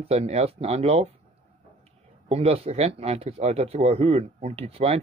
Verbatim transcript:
seinen ersten Anlauf, um das Renteneintrittsalter zu erhöhen und die